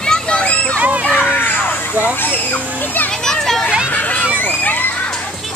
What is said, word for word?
Rocket League.